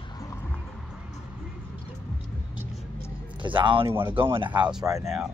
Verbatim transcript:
Because I don't even want to go in the house right now.